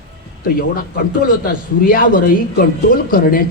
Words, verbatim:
तर एवढा कंट्रोल होता, सूर्यावरही कंट्रोल करण्याची